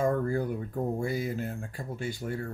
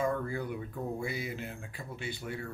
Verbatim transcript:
power reel that would go away, and then a couple days later